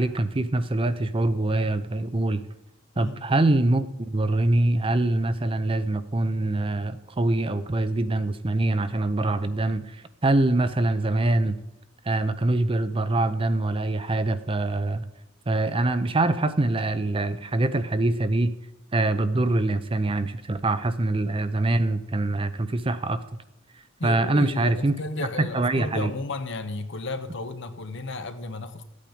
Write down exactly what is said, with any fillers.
كان في في نفس الوقت شعور جوايا بيقول طب هل ممكن يضرني؟ هل مثلا لازم أكون آه، قوي أو كويس جدا جسمانيا عشان أتبرع بالدم؟ هل مثلا زمان آه، ما كانوش بيتبرعوا بدم ولا أي حاجة؟ ف... فأنا مش عارف، حاسس إن ال- ال- الحاجات الحديثة دي آه، بتضر الإنسان، يعني مش بتنفعه. حاسس إن ال- زمان كان كان في صحة أكتر. هي فأنا مش ال- عارف، يمكن الافكار دي محتاج توعية الافكار دي حاليا. عموما يعني كلها بتراودنا كلنا قبل ما ناخد